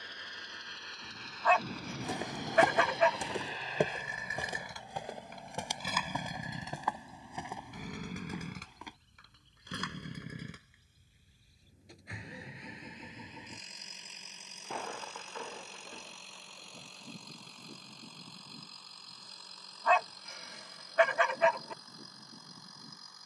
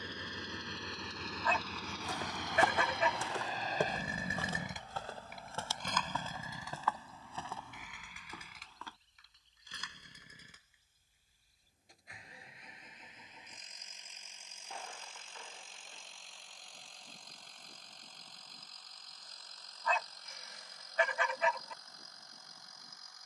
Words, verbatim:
(no speech)